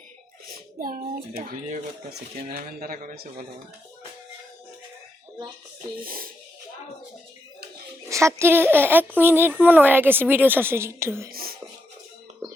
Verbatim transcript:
Video করতেছে cameraman দ্বারা করেছে বলো সাত এক মিনিট মনে হয় গেছে ভিডিও শেষ হয়ে যেতে হবে।